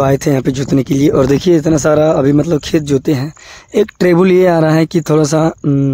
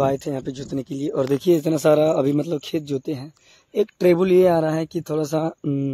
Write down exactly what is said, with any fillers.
आए थे यहाँ पे जोतने के लिए। और देखिए इतना सारा अभी मतलब खेत जोते हैं। एक ट्रेबुल ये आ रहा है कि थोड़ा सा